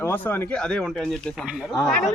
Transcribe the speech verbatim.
వాస్తవానికి అదే ఉంటాయి అని చెప్పేసి అంటున్నారు.